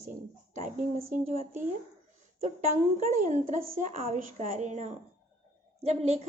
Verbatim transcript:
Machine, typing machine जो आती है। तो टंकण यंत्रस्य आविष्कारेण, जब लेखन